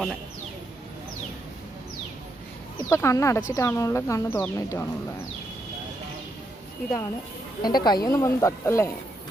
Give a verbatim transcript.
ഇപ്പം കണ്ണ് അടച്ചിട്ടാണുള്ളത്, കണ്ണ് തുറന്നിട്ടാണുള്ളത്. ഇതാണ് എൻ്റെ കൈയൊന്നും വന്ന് തട്ടല്ലേ.